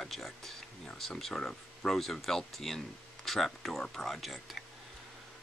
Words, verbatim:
project, you know, some sort of Rooseveltian trapdoor project.